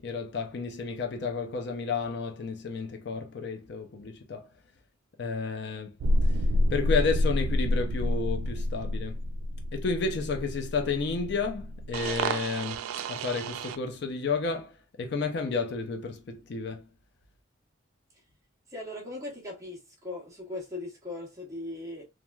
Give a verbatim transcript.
in realtà, quindi se mi capita qualcosa a Milano, tendenzialmente corporate o pubblicità. Eh, per cui adesso ho un equilibrio più, più stabile. E tu invece so che sei stata in India e, a fare questo corso di yoga, e come ha cambiato le tue prospettive? Sì, allora comunque ti capisco su questo discorso di